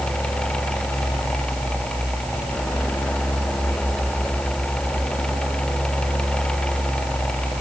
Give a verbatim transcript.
(no speech)